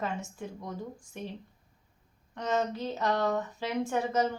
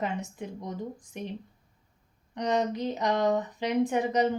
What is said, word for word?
ಕಾಣಿಸ್ತಿರ್ಬೋದು same. ಹಾಗಾಗಿ friend circle